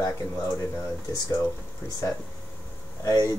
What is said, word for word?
back and load in a disco preset. I